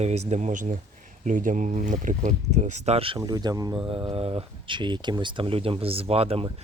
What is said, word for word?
де можна людям, наприклад, старшим людям чи якимось там людям з вадами